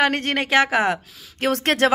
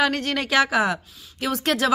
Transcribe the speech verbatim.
रानी जी ने क्या कहा कि उसके जवाब